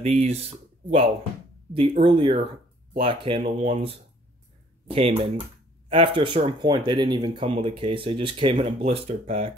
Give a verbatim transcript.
These, well, the earlier Black Candle ones came in, after a certain point, they didn't even come with a case. They just came in a blister pack.